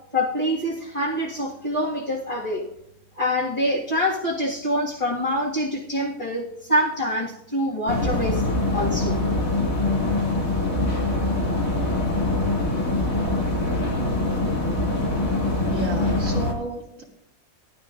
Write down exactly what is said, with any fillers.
from places hundreds of kilometers away. And they transported stones from mountain to temple, sometimes through waterways also. Yeah, so